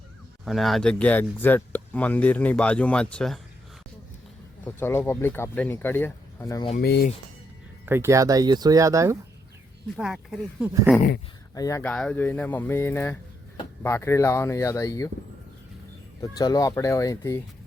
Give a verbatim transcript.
અને આ જગ્યા એક્ઝેક્ટ મંદિરની બાજુમાં જ છે. તો ચલો પબ્લિક આપણે નીકળીએ. અને મમ્મી કંઈક યાદ આવી ગયું. શું યાદ આવ્યું? ભાખરી. અહીંયા ગાયો જોઈને મમ્મીને ભાખરી લાવવાનું યાદ આવી ગયું. તો ચલો આપણે અહીંથી